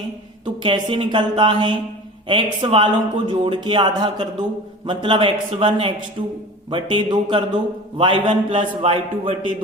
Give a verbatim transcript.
तो कैसे निकलता है, x वालों को जोड़ के आधा कर दो, मतलब एक्स वन एक्स टू बटे दो कर दो, Y one plus Y to बटे दो